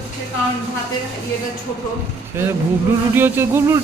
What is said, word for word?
কারণ ভাতের ইয়েটা ছোট। গুবলু রুটি হচ্ছে গুবলু